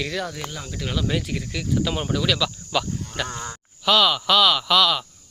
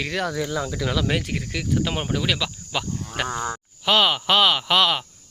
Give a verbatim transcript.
இது அது எல்லாம் அங்கிட்டு நல்லா மேய்ச்சிக்கு இருக்குது. சத்தம் பண்ண முடியும். வா வா ஹா ஹா ஹா